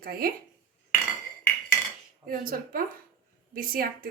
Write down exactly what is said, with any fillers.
ಕಾಯಿ ಇದೊಂದು ಸ್ವಲ್ಪ ಬಿಸಿ ಆಗ್ತಿದೆ.